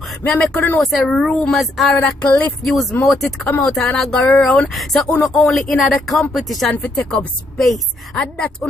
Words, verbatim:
Me make you know say rumors are that Cliff use mouth it come out and I go around. So uno only in the competition for take up space. And that